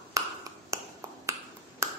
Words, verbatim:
(no speech)